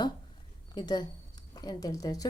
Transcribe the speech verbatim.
ಇದು ಎಂತ ಹೇಳ್ತಾರೆ